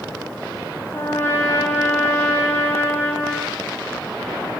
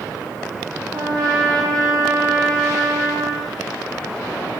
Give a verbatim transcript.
(no speech)